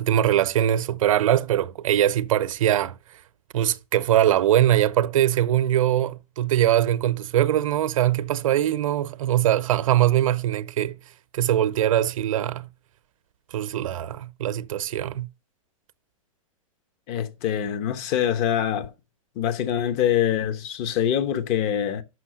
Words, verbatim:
últimas relaciones, superarlas, pero ella sí parecía, pues, que fuera la buena. Y aparte, según yo, tú te llevabas bien con tus suegros, ¿no? O sea, ¿qué pasó ahí? No, o sea, ja- jamás me imaginé que, que se volteara así la, pues, la, la situación. Este, no sé, o sea, básicamente sucedió porque